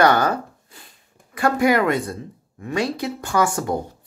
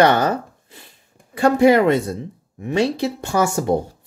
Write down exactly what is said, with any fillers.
The comparison make it possible